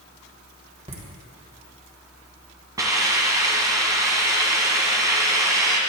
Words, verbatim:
(no speech)